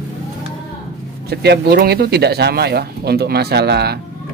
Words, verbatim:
Setiap burung itu tidak sama ya untuk masalah